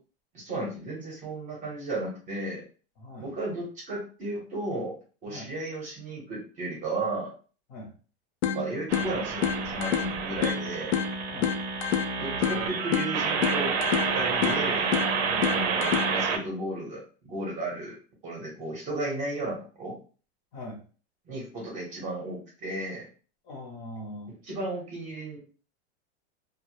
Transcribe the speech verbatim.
そうなんですよ。全然そんな感じじゃなくて、はい。僕はどっちかっていうと、こうはい。試合をしに行くっていうよりかは、はい。まあ、代々木公園はそれこそたまに行くぐらいで、はい。どっちかっていうと友人とふたりで、本当にバスケットボールがゴールがあるところで、こう人がいないようなところはい。に行くことが一番多くて、ああ。一番お気に入り